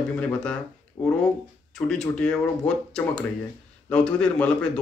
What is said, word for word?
अभी मैंने बताया, और वो छोटी छोटी है और बहुत चमक रही है। लाओ थोड़ी देर मल पे